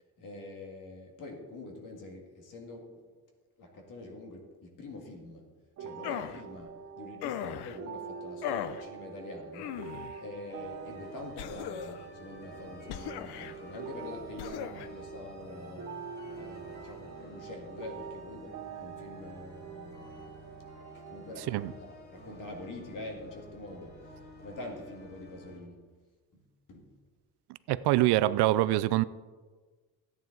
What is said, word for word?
Eh, poi comunque tu pensa che essendo l'Accattone c'è comunque il primo film, cioè proprio prima di un regista che comunque ha fatto la storia del cinema italiano, eh, ed è tanto tanto secondo me fare un film anche per la periodo che lo stavano eh, diciamo producendo, eh, perché comunque è un film che comunque sì. racconta, racconta la politica eh, in un certo modo, come tanti film poi di Pasolini. E poi lui era bravo proprio secondo